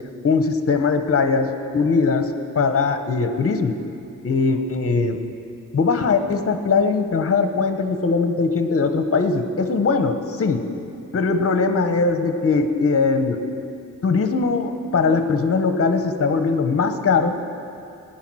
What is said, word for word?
un sistema de playas unidas para eh, turismo. Eh, eh, vos vas a estas playas y te vas a dar cuenta que solamente hay gente de otros países. Eso es bueno, sí, pero el problema es de que el turismo para las personas locales se está volviendo más caro